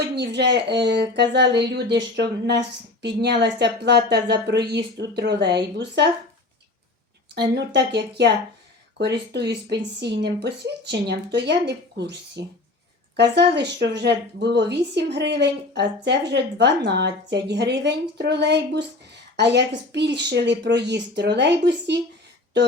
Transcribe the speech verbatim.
Сьогодні вже е, казали люди, що в нас піднялася плата за проїзд у тролейбусах. Е, ну, так як я користуюсь пенсійним посвідченням, то я не в курсі. Казали, що вже було вісім гривень, а це вже дванадцять гривень тролейбус. А як збільшили проїзд в тролейбусі, то